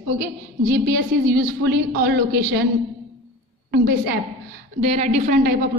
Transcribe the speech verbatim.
Okay, G P S is useful in all location based app. There are different type of